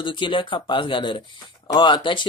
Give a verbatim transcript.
do que ele é capaz, galera. Ó, até